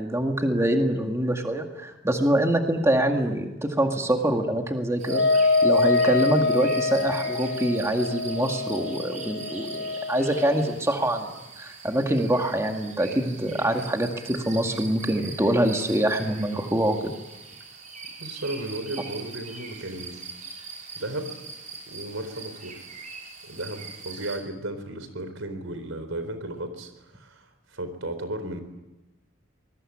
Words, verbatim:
ده ممكن يضايقني من الردود ده شوية، بس بما إنك أنت يعني بتفهم في السفر والأماكن اللي زي كده، لو هيكلمك دلوقتي سائح أوروبي عايز يجي مصر و- و- وعايزك يعني تنصحه عن أماكن يروحها، يعني أنت أكيد عارف حاجات كتير في مصر ممكن تقولها للسياح إن هم يروحوها وكده. بص أنا من وجهة نظري هما مكانين: دهب ومرسى مطروح. دهب فظيعة جدا في السنوركلينج والدايفنج الغطس، فبتعتبر من